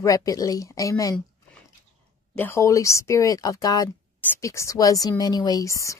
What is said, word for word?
rapidly. Amen. The Holy Spirit of God speaks to us in many ways.